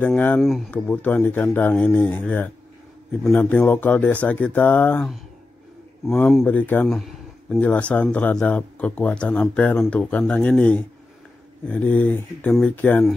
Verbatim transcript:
dengan kebutuhan di kandang ini. Lihat, di pendamping lokal desa kita memberikan penjelasan terhadap kekuatan ampere untuk kandang ini. Jadi demikian.